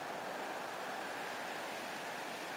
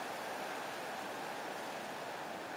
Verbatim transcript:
(no speech)